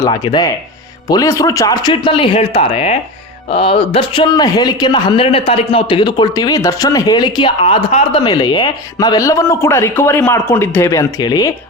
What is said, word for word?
ಲಾಗಿದೆ. ಪೊಲೀಸರು ಚಾರ್ಜ್ ಶೀಟ್ನಲ್ಲಿ ಹೇಳ್ತಾರೆ, ದರ್ಶನ್ ಹೇಳಿಕೆಯನ್ನು ಹನ್ನೆರಡನೇ ತಾರೀಕು ನಾವು ತೆಗೆದುಕೊಳ್ತೀವಿ, ದರ್ಶನ್ ಹೇಳಿಕೆಯ ಆಧಾರದ ಮೇಲೆಯೇ ನಾವೆಲ್ಲವನ್ನೂ ಕೂಡ ರಿಕವರಿ ಮಾಡ್ಕೊಂಡಿದ್ದೇವೆ ಅಂತ ಹೇಳಿ.